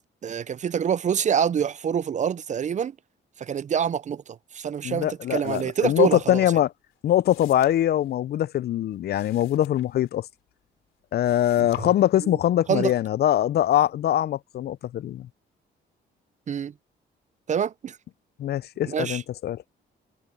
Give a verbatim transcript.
آه، كان في تجربة في روسيا قعدوا يحفروا في الأرض تقريبا، فكانت دي أعمق نقطة، فأنا مش فاهم أنت لا لا بتتكلم لا على إيه، لا، تقدر النقطة تقولها التانية خلاص يعني. ما نقطة طبيعية وموجودة في ال... يعني موجودة في المحيط أصلا. آه خندق اسمه خندق خندق. ماريانا، ده ده أع- ده أعمق نقطة في ال... مم. تمام. ماشي، اسأل أنت ماشي. سؤال.